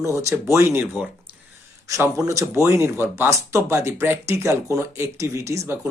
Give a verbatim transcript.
হচ্ছে বই নির্ভর, সম্পূর্ণ হচ্ছে বই নির্ভর, বাস্তববাদী প্র্যাকটিক্যাল কোনো অ্যাক্টিভিটিস বা